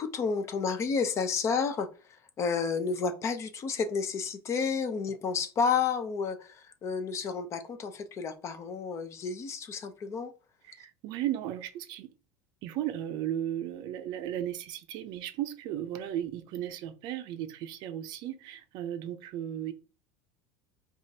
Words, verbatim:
coup, ton ton mari et sa sœur, heu, ne voient pas du tout cette nécessité ou n'y pensent pas ou, heu heu, ne se rendent pas compte, en fait, que leurs parents, heu, vieillissent, tout simplement? Ouais, non, alors je pense qu'ils ils voient le le la la la nécessité, mais je pense que, voilà, ils ils connaissent leur père, il est très fier aussi, heu, donc heu,